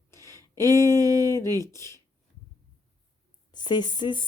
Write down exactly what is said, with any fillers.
Erik. Sessiz